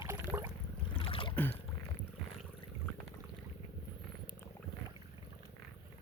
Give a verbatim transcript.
(no speech)